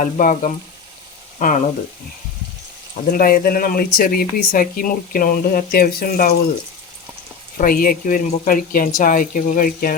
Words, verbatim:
കാൽഭാഗം ആണത്. അതുണ്ടായാൽ തന്നെ നമ്മൾ ഈ ചെറിയ പീസാക്കി മുറിക്കണോണ്ട് അത്യാവശ്യം ഉണ്ടാവും. അത് ഫ്രൈ ആക്കി വരുമ്പോൾ കഴിക്കാൻ, ചായക്കൊക്കെ കഴിക്കാൻ